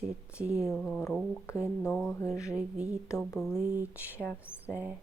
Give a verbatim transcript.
тіло, руки, ноги, живіт, обличчя, все.